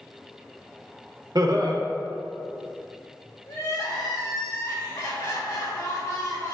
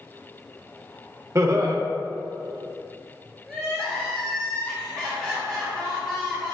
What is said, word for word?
(no speech)